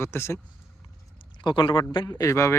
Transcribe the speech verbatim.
করতেছেন কখন পাঠবেন এইভাবে